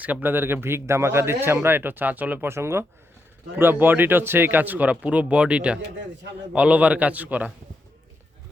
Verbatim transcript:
আজকে আপনাদেরকে ভিক ধামাকা দিচ্ছি আমরা। এটা হচ্ছে আঁচলের প্রসঙ্গ, পুরো বডিটা হচ্ছে এই কাজ করা, পুরো বডিটা অল ওভার কাজ করা।